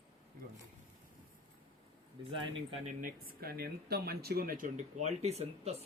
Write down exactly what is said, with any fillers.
designing కానీ next కానీ ఎంత మంచిగా ఉన్నాయి చూడండి, క్వాలిటీస్ ఎంత